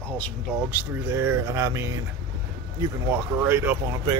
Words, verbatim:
haul some dogs through there, and I mean, you can walk right up on a bear.